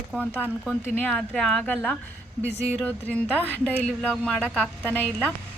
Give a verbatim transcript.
ಅಂತ ಅಂದ್ಕೊತೀನಿ, ಆದರೆ ಆಗಲ್ಲ, ಬ್ಯುಸಿ ಇರೋದ್ರಿಂದ ಡೈಲಿ ವ್ಲಾಗ್ ಮಾಡೋಕ್ಕಾಗ್ತಾನೇ ಇಲ್ಲ.